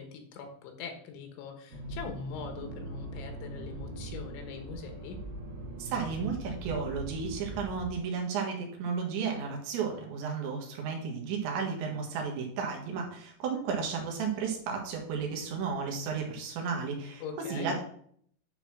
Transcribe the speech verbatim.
Di troppo tecnico. C'è un modo per non perdere l'emozione nei musei? Sai, molti archeologi cercano di bilanciare tecnologia e narrazione, usando strumenti digitali per mostrare i dettagli, ma comunque lasciando sempre spazio a quelle che sono le storie personali. Ok. Così la